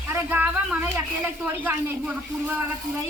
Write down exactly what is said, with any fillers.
अरे गावा मना अकेले थोड़ी गाय नहीं हुआ पूर्वा वाला पूरा ही